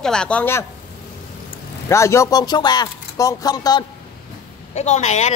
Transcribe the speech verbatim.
cho bà con nha. Rồi vô con số ba, con không tên. Cái con này